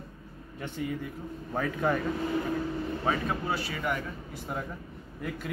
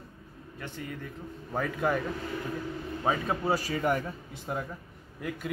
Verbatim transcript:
जैसे ये देख लो वाइट का आएगा, ठीक है, वाइट का पूरा शेड आएगा इस तरह का। एक